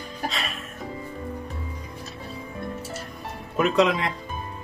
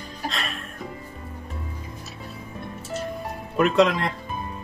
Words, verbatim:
これからね